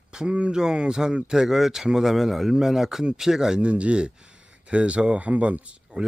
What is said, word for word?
품종 선택을 잘못하면 얼마나 큰 피해가 있는지 대해서 한번 올려